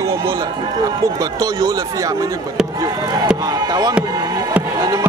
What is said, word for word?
wo mo la agbo gbeto yo le fi amenye gbeto yo ah ta wa no yi